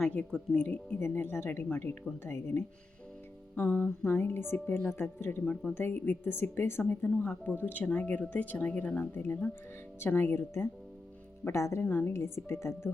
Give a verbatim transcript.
ಹಾಗೆ ಕೊತ್ತಂಬರಿ ಇದನ್ನೆಲ್ಲ ರೆಡಿ ಮಾಡಿ ಇಟ್ಕೊತಾ ಇದ್ದೀನಿ. ನಾನಿಲ್ಲಿ ಸಿಪ್ಪೆ ಎಲ್ಲ ತೆಗೆದು ರೆಡಿ ಮಾಡ್ಕೊತ ವಿತ್ ಸಿಪ್ಪೆ ಸಮೇತನೂ ಹಾಕ್ಬೋದು, ಚೆನ್ನಾಗಿರುತ್ತೆ, ಚೆನ್ನಾಗಿರಲ್ಲ ಅಂತೇನಿಲ್ಲ, ಚೆನ್ನಾಗಿರುತ್ತೆ. ಬಟ್ ಆದರೆ ನಾನಿಲ್ಲಿ ಸಿಪ್ಪೆ ತೆಗೆದು